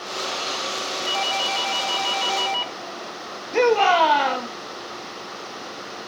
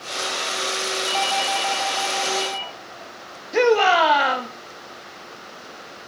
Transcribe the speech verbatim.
(no speech)